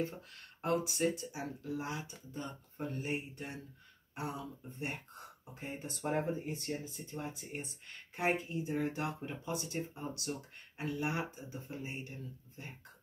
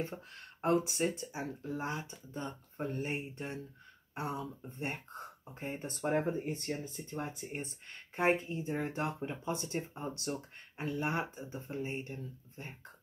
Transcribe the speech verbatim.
outzit en laat de verleden um, weg. Oké, okay? Dus whatever de issue en de situatie is, kijk iedere dag met een positive outlook en laat de verleden weg.